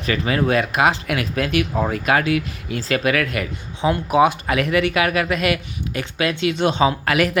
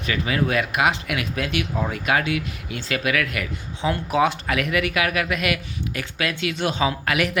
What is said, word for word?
Statement where cast and expensive और recorded in separate head. हम cost अलहदा record करते हैं, एक्सपेंसिव तो हम अलहदा